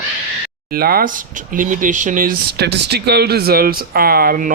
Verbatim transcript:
Last limitation is statistical results are not